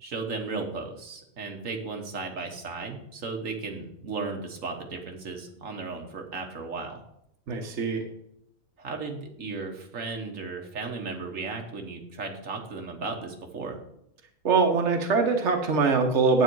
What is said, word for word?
show them real posts and fake ones side by side so they can learn to spot the differences on their own for after a while. I see. How did your friend or family member react when you tried to talk to them about this before? Well, when I tried to talk to my uncle about